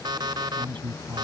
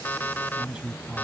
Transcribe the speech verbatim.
Let me try.